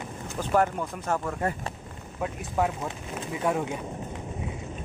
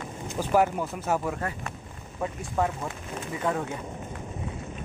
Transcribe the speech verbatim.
उस पार मौसम साफ हो रखा है, बट इस पार बहुत बेकार हो गया।